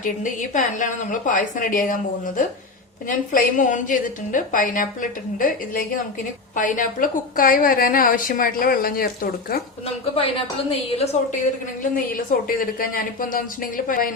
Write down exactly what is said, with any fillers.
ഈ പാനിലാണ് നമ്മൾ പായസം റെഡിയാക്കാൻ പോകുന്നത്. ഞാൻ ഫ്ലെയിം ഓൺ ചെയ്തിട്ടുണ്ട്, പൈനാപ്പിൾ ഇട്ടിട്ടുണ്ട്. ഇതിലേക്ക് നമുക്കിനി പൈനാപ്പിൾ കുക്കായി വരാൻ ആവശ്യമായിട്ടുള്ള വെള്ളം ചേർത്ത് കൊടുക്കാം. അപ്പൊ നമുക്ക് പൈനാപ്പിൾ നെയ്യിൽ സോട്ട് ചെയ്തെടുക്കണമെങ്കിൽ നെയ്യിൽ സോട്ട് ചെയ്തെടുക്കാം. ഞാനിപ്പോ എന്താണെന്ന് വെച്ചിട്ടുണ്ടെങ്കിൽ